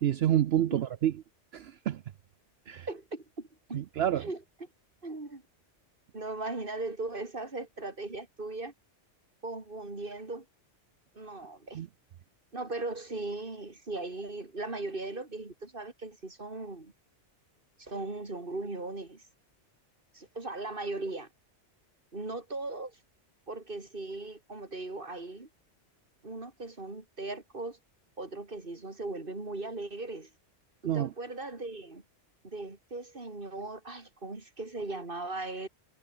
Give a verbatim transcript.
Y ese es un punto para ti. Y claro, No, imagínate tú esas estrategias tuyas confundiendo. No, ve. No, pero sí, sí hay, la mayoría de los viejitos, sabes que sí son, son, son gruñones. O sea, la mayoría. No todos, porque sí, como te digo, hay unos que son tercos, otros que sí son, se vuelven muy alegres. ¿Tú te no, acuerdas de, de este señor? Ay, ¿cómo es que se llamaba él?